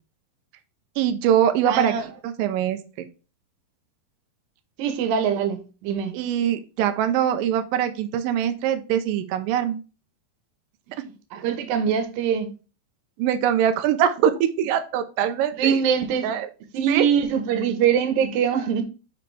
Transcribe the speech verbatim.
y yo iba para Ah, quinto semestre. sí, sí, dale, dale, dime. Y ya cuando iba para quinto semestre decidí cambiarme. ¿A cuál te cambiaste? Me cambié a contaduría totalmente No inventes. diferente. Sí, Sí, súper diferente, ¿qué onda?